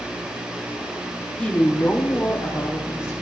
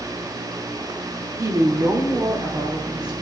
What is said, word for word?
He knew no more about his